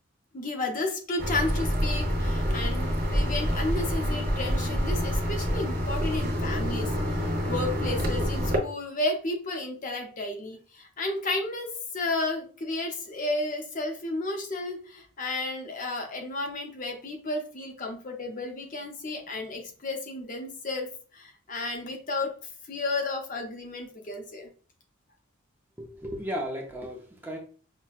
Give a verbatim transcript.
give others to chance to speak and prevent unnecessary tension. This is especially important in families, workplaces, in school where people interact daily. And kindness uh, creates a self-emotional and uh, environment where people feel comfortable, we can say, and expressing themselves and without fear of agreement, we can say. Yeah, like uh, kind.